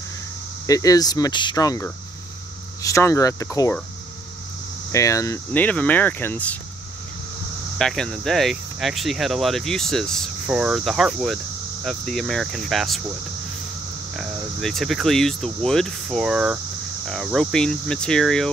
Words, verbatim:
it is much stronger. Stronger at the core. And Native Americans, back in the day, actually had a lot of uses for the heartwood of the American basswood. Uh, they typically used the wood for uh, roping material,